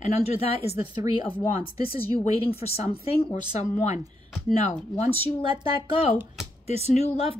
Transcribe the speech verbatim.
And under that is the Three of Wands. This is you waiting for something or someone. No, once you let that go, this new love